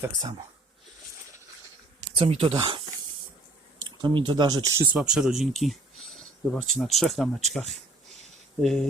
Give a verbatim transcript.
tak samo. Co mi to da? To mi to da, że trzy słabsze rodzinki, zobaczcie, na trzech rameczkach. Yy,